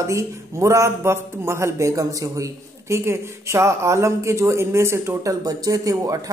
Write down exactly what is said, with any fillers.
मुराद बख्त महल बेगम से हुई। ठीक है, शाह आलम के जो इनमें से टोटल बच्चे थे वो अठारह